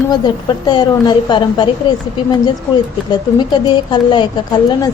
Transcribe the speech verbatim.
व झटपट तयार होणारी पारंपरिक रेसिपी म्हणजेच कुळीथ पिठलं. तुम्ही कधी हे खाल्लं आहे का? खाल्लं नसेल